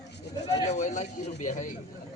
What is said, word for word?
એટલે વય લાગી રૂપિયા હે